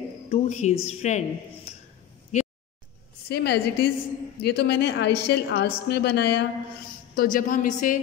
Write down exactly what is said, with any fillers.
to his friend। ये same as it is, ये तो मैंने आई शैल आस्क में बनाया। तो जब हम इसे